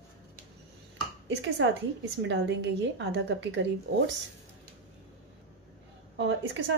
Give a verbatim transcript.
इसके साथ ही इसमें डाल देंगे ये आधा कप के करीब ओट्स, और इसके साथ